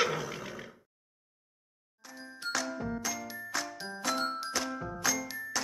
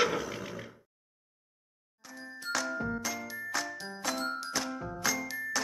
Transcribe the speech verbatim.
(no speech)